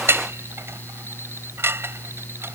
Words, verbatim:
(no speech)